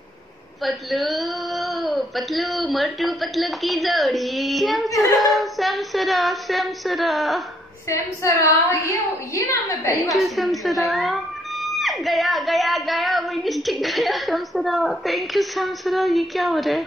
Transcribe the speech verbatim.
पतलू पतलू मोटू पतलू की जोड़ी। सेमसरा सेमसरा सेमसरा सेमसरा ये ये नाम है पहली बार। सेमसरा गया गया गया विंडस्टिक गया। सेमसरा थैंक यू सेमसरा। ये क्या हो रहा है?